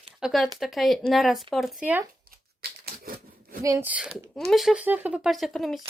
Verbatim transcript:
Akurat taka naraz porcja. Więc myślę, że chyba bardziej ekonomicznie